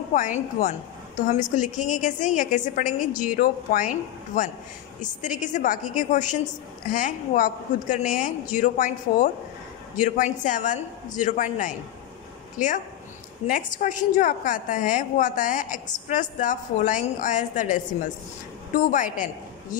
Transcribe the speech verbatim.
Point one, तो हम इसको लिखेंगे कैसे या कैसे पढ़ेंगे, ज़ीरो पॉइंट वन। इस तरीके से बाकी के क्वेश्चंस हैं वो आपको खुद करने हैं, zero point four, zero point seven, zero point nine. Clear. Next question जो आपका आता है वो आता है express the following as the decimals, two by ten.